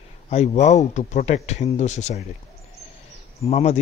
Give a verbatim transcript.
I vow to protect Hindu society. Mama